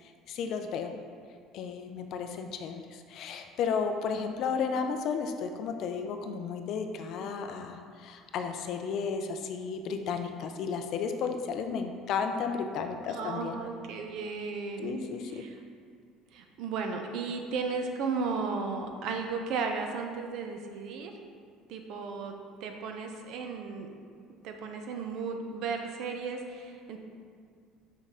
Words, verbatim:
Sí los veo, eh, me parecen chéveres. Pero, por ejemplo, ahora en Amazon estoy, como te digo, como muy dedicada a, a las series así británicas y las series policiales me encantan británicas también. Oh, qué Sí, bien. sí, sí. Bueno, ¿y tienes como algo que hagas antes de decidir? Tipo, te pones en, te pones en mood ver series. en-